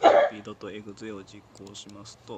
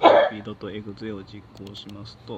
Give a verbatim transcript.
スピードとエグゼを実行しますと、